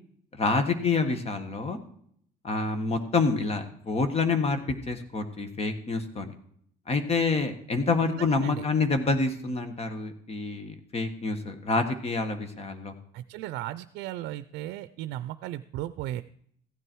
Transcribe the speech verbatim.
రాజకీయ విషయాల్లో ఆహ్, మొత్తం ఇలా ఓట్లనే మార్పిచ్చేసుకోవచ్చు ఈ ఫేక్ న్యూస్‌తోని. అయితే ఎంతవరకు నిజంగానండి. నమ్మకాన్ని దెబ్బతీస్తుందంటారు ఈ ఫేక్ న్యూస్ రాజకీయాల విషయాల్లో? యాక్చువల్లీ రాజకీయాల్లో అయితే ఈ నమ్మకాలు ఎప్పుడో పోయాయి.